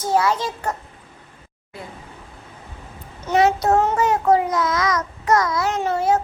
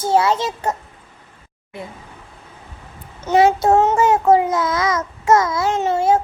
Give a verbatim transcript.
இருக்கு. நான் தூங்கக்குள்ள அக்கா என்னோட